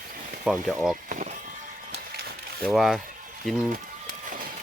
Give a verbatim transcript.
พร้อมจะออกแต่ว่ากิน